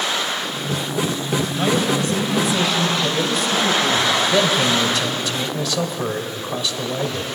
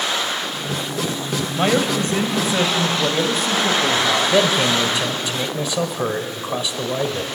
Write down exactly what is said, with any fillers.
Then came the attempt to make myself heard across the wide